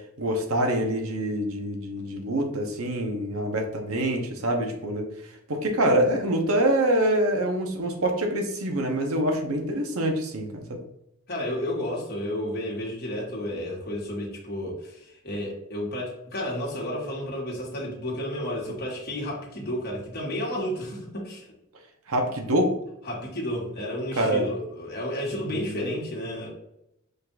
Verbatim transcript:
gostarem ali de, de, de, de luta, assim, abertamente, sabe? Tipo, né? Porque, cara, é- luta é, é um, um esporte agressivo, né? Mas eu acho bem interessante, sim, cara, sabe? Cara, eu, eu gosto, eu ve- vejo direto é, coisas sobre, tipo. É, eu pratico. Cara, nossa, agora falando pra não pensar, você tá bloqueando a memória. Se eu pratiquei Hapkido, cara, que também é uma luta. Hapkido? Hapkido, era um Cara, estilo. É um é um estilo bem diferente, né?